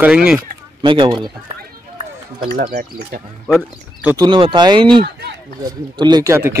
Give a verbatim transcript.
करेंगे। मैं क्या बोल रहा था, बल्ला बैट लेकर आए और तो तूने बताया ही नहीं, तो लेके आते।